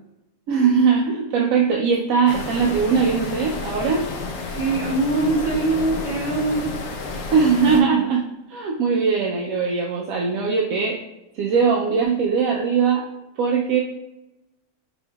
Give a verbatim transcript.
Perfecto. ¿Y está está en la tribuna viendo ustedes ahora? Sí, amor, saludos, te amo. Muy bien, ahí lo veíamos al novio que se lleva un viaje de arriba porque